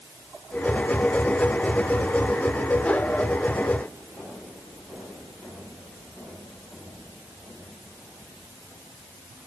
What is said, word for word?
(no speech)